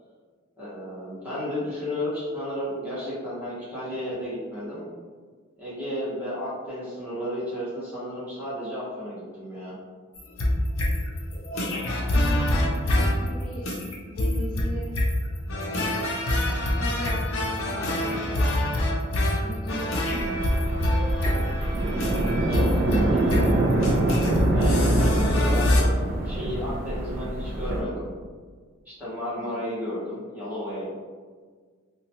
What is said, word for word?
Ee, Ben de düşünüyorum sanırım gerçekten hani Kütahya'ya da gitmedim. Ege ve Akdeniz sınırları içerisinde sanırım sadece Afyon'a gittim ya. Peki denizi, sıcaklığı, mesela yüzmeyi seviyor musun? Ee, mesela şeyi Akdeniz'i ben hiç görmedim. İşte Marmara'yı gördüm, Yalova'ya gittim.